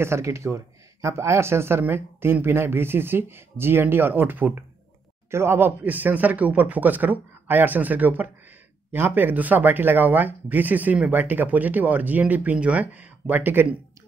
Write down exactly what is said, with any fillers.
Circuit की ओर। यहाँ पे आयर सेंसर में तीन पिन है, we C C, G N D और आउटपुट। चलो अब आप इस सेंसर के ऊपर फोकस करो, आयर सेंसर के ऊपर। यहाँ पे एक दूसरा बैटरी लगा हुआ है, वी सी सी में बैटरी का पॉजिटिव और जी एन डी पिन जो है बैटरी के